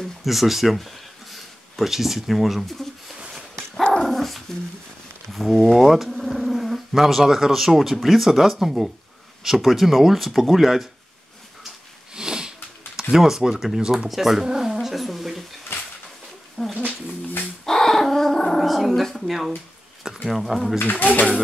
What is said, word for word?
Не совсем. Почистить не можем. Вот. Нам же надо хорошо утеплиться, да, Стамбул? Чтобы пойти на улицу погулять. Где мы свой комбинезон покупали? Сейчас, сейчас он будет. Магазин Гафмяу. Гафмяу. А, магазин покупали, да.